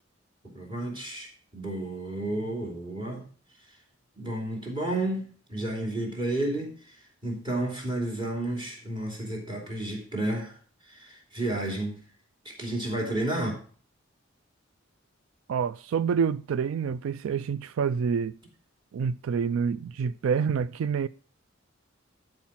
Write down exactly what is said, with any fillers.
Comprovante. Boa. Bom, muito bom. Já enviei para ele. Então, finalizamos nossas etapas de pré-viagem. De que a gente vai treinar? Ó, sobre o treino, eu pensei a gente fazer um treino de perna que nem